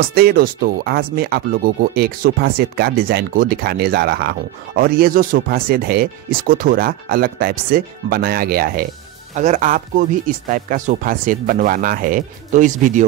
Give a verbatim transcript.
नमस्ते दोस्तों, आज मैं आप लोगों को एक सोफा सेट का डिजाइन को दिखाने जा रहा हूं और ये जो सोफा सेट है इसको थोड़ा अलग टाइप से बनाया गया है। अगर आपको भी इस टाइप का सोफा सेट बनवाना है तो इस वीडियो